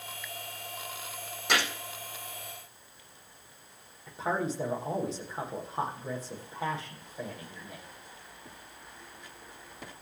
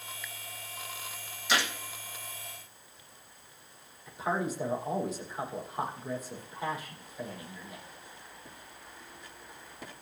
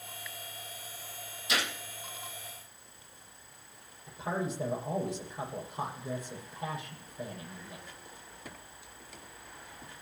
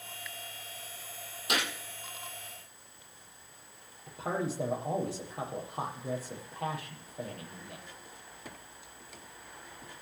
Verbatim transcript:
At parties, there are always a couple of hot breaths of passion fanning your neck.